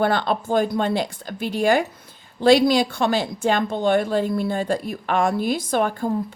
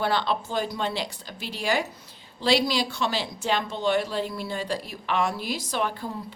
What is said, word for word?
when I upload my next video. Leave me a comment down below letting me know that you are new so I can